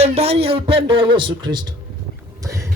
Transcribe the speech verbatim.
ndani ya upendo wa Yesu Kristo.